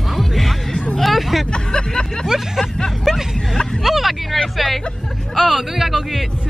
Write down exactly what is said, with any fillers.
What, what was I getting ready to say? Oh, then we gotta go get